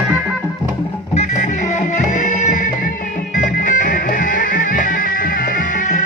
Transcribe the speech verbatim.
(no speech)